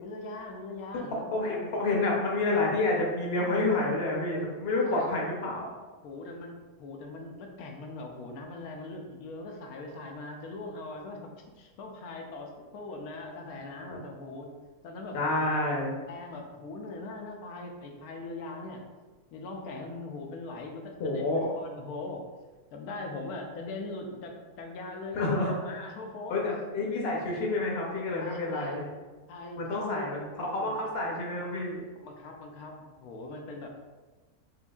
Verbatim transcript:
วิทยาวิทยาผมเห็นผมเห็นแบบมันมีหลายที่อาจจะมีแมวพายุหายไปเลยพี่ไม่รู้ปลอดภัยหรือเปล่าโหแต่มันโหแต่มันแล้วแก่งมันแบบโหน้ำมันแรงมันเรือเรือก็สายไปสายมาจะล่วงเอาก็แบบต้องพายต่อสู้นะกระแสน้ำแบบโหตอนนั้นแบบได้แอร์แบบโหเหนื่อยมากนะพายไอ้พายเรือยาวเนี่ยในร่องแก่งมันโหเป็นไหลมันก็กระเด็นเป็นคนโหจำได้ผมอ่ะจะเด็นหลุดจากจากยานเลยมาโชว์โฟเฮ้ยแต่นี่พี่ใส่ชูชีพไปไหมครับพี่ก็เลยไม่เป็นไรใช่มันต้องใส่เขาเขาบังคับใส่ใช่ไหมพี่บังคับบังคับโหมันเป็นแบบ